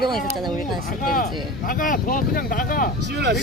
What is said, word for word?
병원 있었잖아 우리 갔을 때 그치? 나가 너 그냥 나가 지윤아